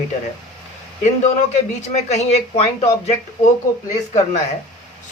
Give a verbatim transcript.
Metre है। इन दोनों के बीच में कहीं एक पॉइंट ऑब्जेक्ट ओ को प्लेस करना है।